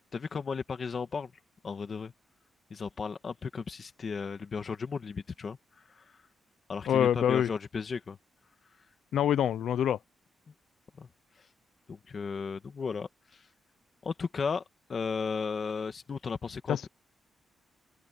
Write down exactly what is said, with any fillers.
T'as vu comment les Parisiens en parlent? En vrai de vrai. Ils en parlent un peu comme si c'était euh, le meilleur joueur du monde, limite, tu vois. Alors qu'il est même Ouais, pas bah meilleur oui. joueur du P S G, quoi. Non, oui, non, loin de là. Donc, euh, donc voilà. En tout cas, euh, sinon, t'en as pensé Putain, quoi?